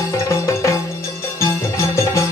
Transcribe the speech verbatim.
(no speech)